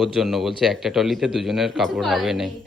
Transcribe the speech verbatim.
ওর জন্য বলছে একটা ট্রলিতে দুজনের কাপড় হবে না।